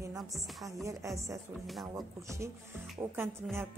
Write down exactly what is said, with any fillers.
هنا بصحه هي الاساس، والهنا هو كلشي. وكنتمنى